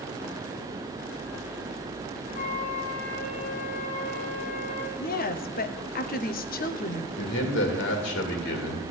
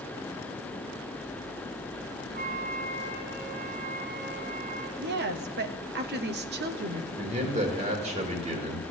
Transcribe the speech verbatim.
Yes, but after these children are born. To him the hat shall be given,